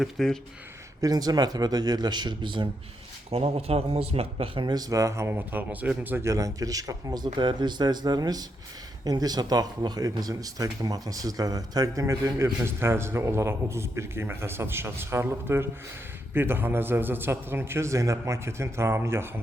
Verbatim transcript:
Birinci mərtəbədə yerləşir bizim qonaq otağımız, mətbəximiz və hamam otağımız. Evimizə gələn giriş qapımızdır, dəyərli izləyicilərimiz. İndi isə daxilıq evimizin iz təqdimatını sizlərə təqdim edim. Evimiz təcili olaraq ucuz bir qiymətə satışa çıxarılıbdır. Bir daha nəzərinizə çatdırım ki, Zeynəb Marketin tamamı yaxındır.